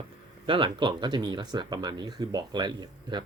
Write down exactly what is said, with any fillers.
ด้านหลังกล่องก็จะมีลักษณะประมาณนี้คือบอกรายละเอียดนะครับ